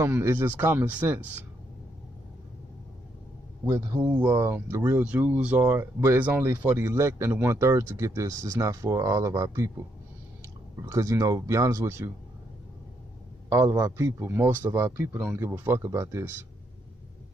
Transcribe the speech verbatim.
Um, it's just common sense with who uh, the real Jews are, but it's only for the elect and the one third to get this. It's not for all of our people, because, you know, be honest with you, all of our people, most of our people don't give a fuck about this.